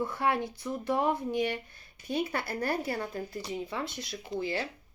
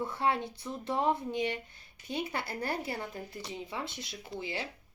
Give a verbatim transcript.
Kochani, cudownie, piękna energia na ten tydzień Wam się szykuje.